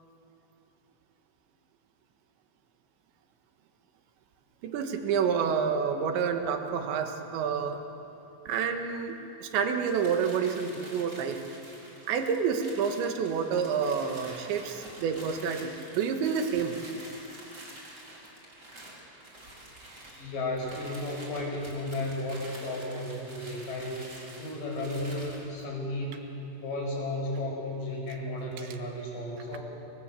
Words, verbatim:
People sit near uh, water and talk for hours, uh, and standing near the water bodies will keep you time. I think this closeness to water uh, shapes their personality. Do you feel the same? Yeah, speaking of poetic movement, what we talk about music, like you know, the Rabindra Sangeet, all songs, pop music, and modern Bengali songs.